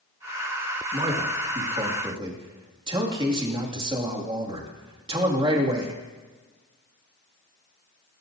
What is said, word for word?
Martha, he called quickly, tell Casey not to sell out Walgard. Tell him right away.